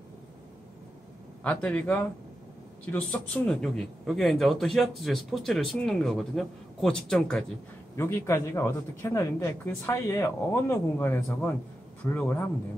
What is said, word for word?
아떼비가 뒤로 쏙 숨는 여기 여기가 이제 어떤 히아투즈에서 포스테리어 숨는 거거든요. 그 직전까지 여기까지가 어떻든 캐널인데 그 사이에 어느 공간에서건 블록을 하면 돼요.